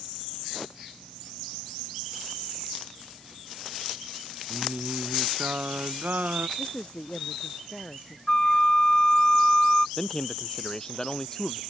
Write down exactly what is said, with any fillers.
This is the end of the disparity. Then came the consideration that only two of the